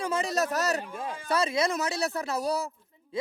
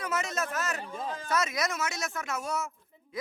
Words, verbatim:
ಮಾಡಿಲ್ಲ sir sir ಏನು ಮಾಡಿಲ್ಲ ಸರ್ ನಾವು